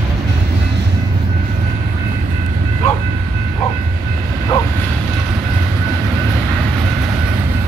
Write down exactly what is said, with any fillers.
(no speech)